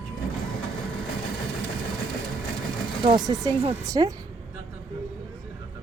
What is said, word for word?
Processing হচ্ছে।